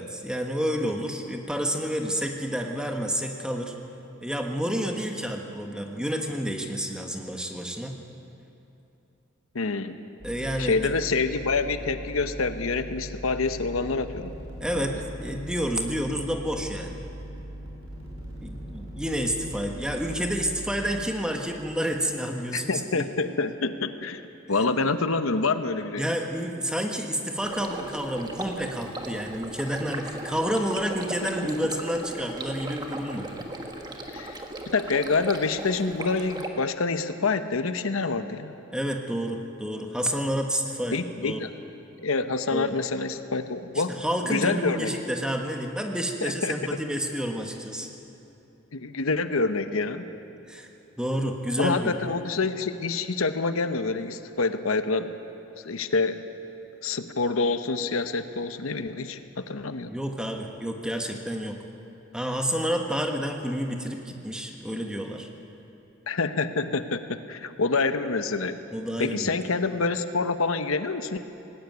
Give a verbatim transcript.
Yani öyle olur. Parasını verirsek gider, vermezsek kalır. Ya Mourinho değil ki abi problem. Yönetimin değişmesi lazım başlı başına. Hmm. E yani Şeyde de sevdiği bayağı bir tepki gösterdi. Yönetim istifa diye sloganlar atıyor. Evet e, diyoruz diyoruz da boş yani. Yine istifa et. Ya ülkede istifa eden kim var ki bunlar etsin abi gözümüzü? Valla ben hatırlamıyorum. Var mı öyle biri? Ya sanki istifa kavramı komple kalktı yani ülkeden, hani kavram olarak ülkeden lügatından çıkarttılar gibi bir durum mu? Bir dakika ya, galiba Beşiktaş'ın bundan önce başkanı istifa etti. Öyle bir şeyler vardı ya. Evet doğru doğru. Hasan Arat istifa etti. Değil, değil. Evet, Hasan Arat mesela istifa etti. İşte halkın güzel Beşiktaş abi, ne diyeyim, ben Beşiktaş'a sempati besliyorum açıkçası. Güzel bir örnek ya. Doğru, güzel. Ama hakikaten o dışında hiç, hiç, hiç aklıma gelmiyor böyle istifa edip ayrılan, işte sporda olsun, siyasette olsun, ne bileyim, hiç hatırlamıyorum. Yok abi, yok, gerçekten yok. Ha, Hasan Arat da harbiden kulübü bitirip gitmiş, öyle diyorlar. O da ayrı bir mesele. O da ayrı. Peki sen kendin böyle sporla falan ilgileniyor musun?